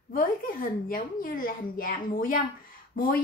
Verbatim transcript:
với cái hình giống như là hình dạng mùa dâm. Mùa